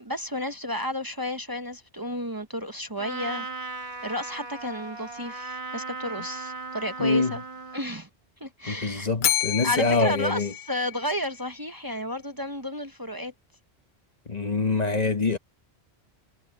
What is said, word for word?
بس وناس بتبقى قاعدة وشوية شوية ناس بتقوم ترقص شوية. الرقص حتى كان لطيف، ناس كانت بترقص بطريقة امم كويسة. بالظبط. ناس على اه فكرة يعني. الرقص اتغير صحيح، يعني برضه ده من ضمن الفروقات. ما هي دي